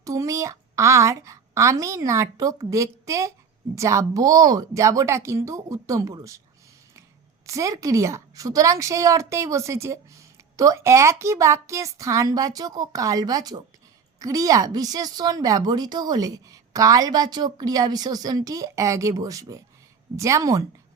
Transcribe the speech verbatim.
তুমি আর আমি নাটক দেখতে যাব, যাবটা কিন্তু উত্তম পুরুষ সের ক্রিয়া, সুতরাং সেই অর্থেই বসেছে। তো একই বাক্যে স্থানবাচক ও কালবাচক ক্রিয়া বিশেষণ ব্যবহৃত হলে কালবাচক ক্রিয়া বিশেষণটি আগে বসবে। যেমন